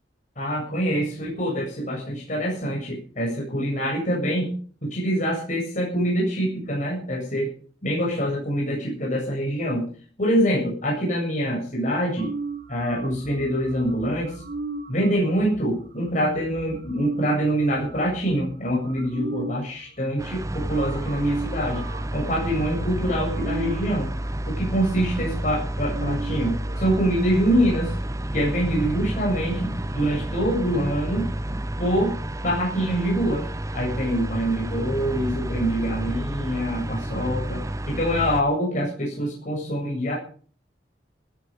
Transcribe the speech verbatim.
Ah, conheço e pô, deve ser bastante interessante essa culinária e também utilizar dessa comida típica, né? Deve ser bem gostosa a comida típica dessa região. Por exemplo, aqui na minha cidade, ah, os vendedores ambulantes vendem muito um prato, deno- um prato denominado pratinho. É uma comida de rua bastante populosa aqui na minha cidade. É um patrimônio cultural aqui da região. O que consiste nesse pa- pra- pratinho? São comidas juninas, que é vendido justamente durante todo o ano por barraquinhas de rua. Aí tem o banho de dois, o banho de galinha, a paçoca. Então é algo que as pessoas consomem dia